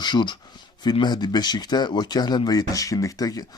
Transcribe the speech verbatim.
Şur fil mehdi beşikte ve kehlen ve yetişkinlikte